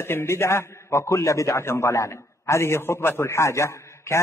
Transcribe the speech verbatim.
بدعة وكل بدعة ضلالة. هذه خطبة الحاجة.